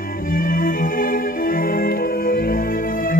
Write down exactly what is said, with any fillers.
(no speech)